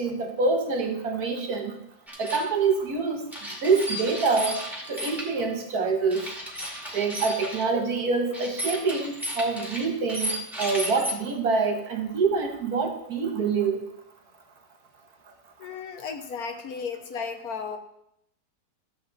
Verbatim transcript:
is the personal information. The companies use this data to influence choices. Then our technology is uh, shaping how we think, uh, what we buy, and even what we believe. Mm, exactly. It's like uh,